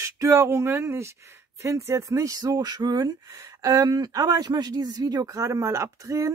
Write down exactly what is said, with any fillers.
Störungen. Ich finde es jetzt nicht so schön, ähm, aber ich möchte dieses Video gerade mal abdrehen.